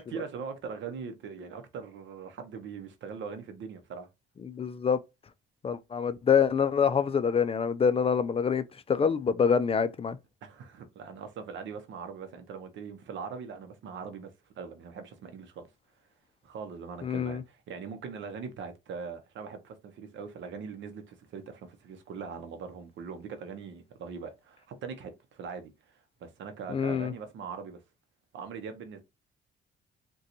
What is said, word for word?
اكيد عشان هو اكتر اغاني، يعني اكتر حد بي- بيشتغل له اغاني في الدنيا بصراحه. بالظبط. فانا متضايق ان انا حافظ الاغاني، انا متضايق ان انا لما الاغاني بتشتغل ب- بغني عادي معاها. لا انا اصلا في العادي بسمع عربي بس، يعني انت لو قلت لي في العربي، لا انا بسمع عربي بس في الاغلب، يعني ما بحبش اسمع انجلش خالص. خالص بمعنى الكلمه يعني. امم. يعني ممكن الاغاني بتاعت آه، عشان انا بحب فاست اند فيريس قوي، فالاغاني اللي نزلت في سلسله افلام فاست اند فيريس كلها على مدارهم كلهم، دي كانت اغاني رهيبه يعني. حتى نجحت في العادي. بس انا ك... كاغاني امم. بسمع عربي بس. عمرو دياب بالنسبه